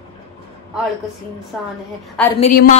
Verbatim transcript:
आलकसी इंसान है। और मेरी माँ